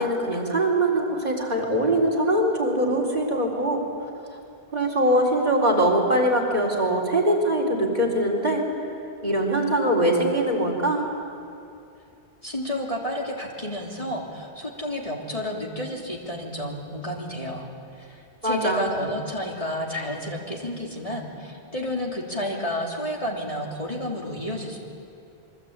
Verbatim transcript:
얘는 그냥 사람 많은 곳에 잘 어울리는 사람 정도로 쓰이더라고. 그래서 신조어가 너무 빨리 바뀌어서 세대 차이도 느껴지는데 이런 현상은 왜 생기는 걸까? 신조어가 빠르게 바뀌면서 소통의 벽처럼 느껴질 수 있다는 점 공감이 돼요. 세대 간 맞아. 언어 차이가 자연스럽게 생기지만 때로는 그 차이가 소외감이나 거리감으로 이어질 수